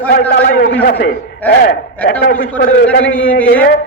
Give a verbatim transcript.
office আছে, হ্যাঁ একটা অফিস করে ওখানে নিয়ে গিয়ে